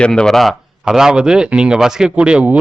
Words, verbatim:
சேர்ந்தவரா, அதாவது நீங்க வசிக்கக்கூடிய ஊர்